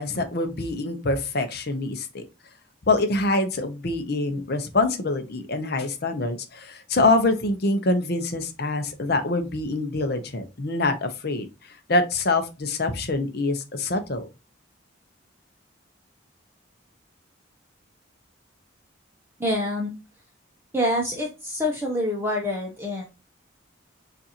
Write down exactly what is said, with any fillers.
Is that we're being perfectionistic. Well, it hides being responsibility and high standards. So overthinking convinces us that we're being diligent, not afraid. That self-deception is subtle. And yes, it's socially rewarded in